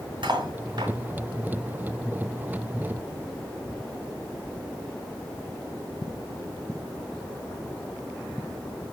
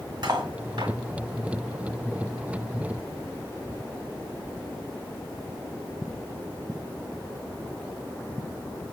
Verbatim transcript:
(no speech)